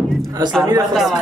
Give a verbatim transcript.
اصلا میرفتم